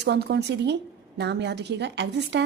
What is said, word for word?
कौन कौन से दिए, नाम याद रखिएगा, एक्जिस्टेंस,